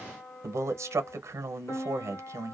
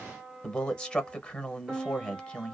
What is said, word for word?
The bullet struck the colonel in the forehead, killing